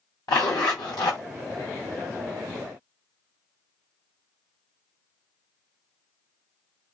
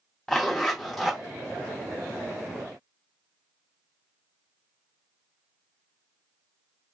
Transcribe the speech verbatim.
(no speech)